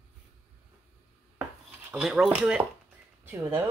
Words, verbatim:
a lint roller to it. Two of those.